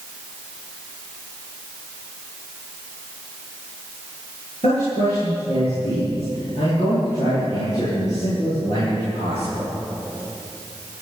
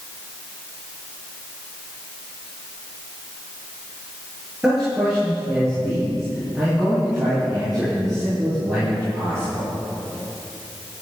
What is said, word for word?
Such questions as these, I'm going to try to answer in the simplest language possible.